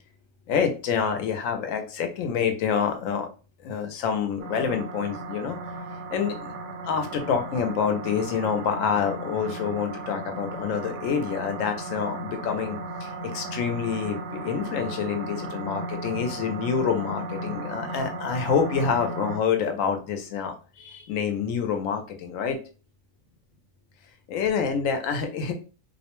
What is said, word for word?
Right, uh, you have exactly made uh, uh, uh, some relevant points, you know. And after talking about this, you know, but I also want to talk about another area that's uh, becoming extremely influential in digital marketing is neuromarketing. Uh, I, I hope you have uh, heard about this uh, name, neuromarketing, right? Yeah, and uh,